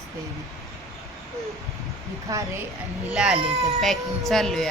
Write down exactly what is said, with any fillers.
दिखा रे आणि हिला आले तर पॅकिंग चालू आहे.